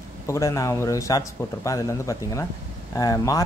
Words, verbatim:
இப்போ கூட நான் ஒரு ஷார்ட்ஸ் போட்டிருப்பேன். அதில் வந்து பார்த்திங்கன்னா மார்க்